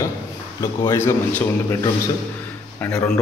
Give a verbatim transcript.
look వైజ్గా మంచిగా ఉంది బెడ్రూమ్స్ అండ్ రెండు